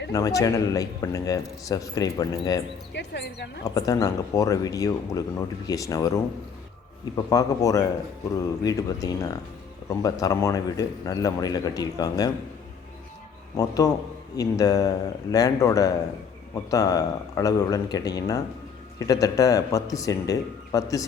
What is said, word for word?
நம்ம சேனலை லைக் பண்ணுங்கள், சப்ஸ்கிரைப் பண்ணுங்கள். அப்போ தான் நாங்கள் போடுற வீடியோ உங்களுக்கு நோட்டிஃபிகேஷனாக வரும். இப்போ பார்க்க போகிற ஒரு வீடு பார்த்திங்கன்னா ரொம்ப தரமான வீடு, நல்ல முறையில் கட்டியிருக்காங்க. மொத்தம் இந்த லேண்டோட மொத்த அளவு எவ்வளோன்னு கேட்டிங்கன்னா கிட்டத்தட்ட பத்து சென்ட் பத்து